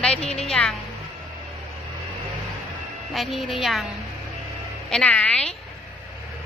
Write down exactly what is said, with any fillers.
ได้ที่หรือยังได้ที่หรือยังไปไหน